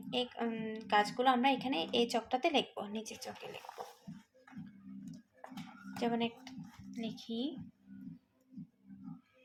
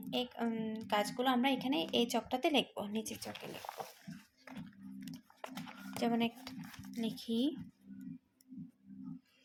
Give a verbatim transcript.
এই কাজগুলো আমরা এখানে এই চকটাতে লিখব, নিচের চকে লিখব। যেমন একটা লিখি